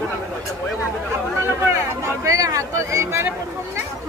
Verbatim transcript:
আপনারা এইবারে প্রথম না